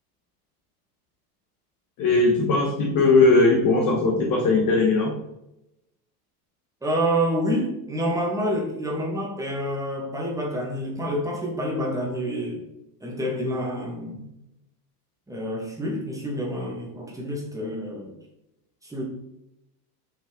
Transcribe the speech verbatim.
Et tu penses qu'ils peuvent, euh, ils pourront s'en sortir face à Inter de Milan? Euh, oui, normalement, le- normalement euh, Paris va gagner. Je pense, je pense que Paris va gagner et Inter Milan. Euh, oui, je suis vraiment optimiste euh, sur